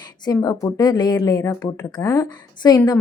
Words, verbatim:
சிம்மை போட்டு லேயர் லேயராக போட்டிருக்கேன். ஸோ இந்த